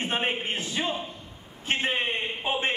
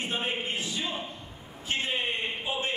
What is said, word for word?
dans l'église qui t'est obéi